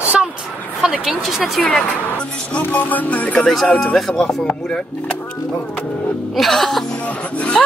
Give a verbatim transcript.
Zand van de kindjes natuurlijk. Ik had deze auto weggebracht voor mijn moeder. Oh.